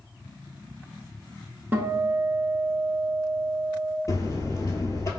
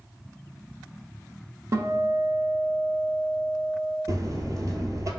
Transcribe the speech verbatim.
(no speech)